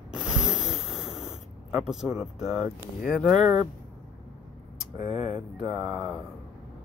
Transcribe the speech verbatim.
episode of Doug and Herb. And, uh,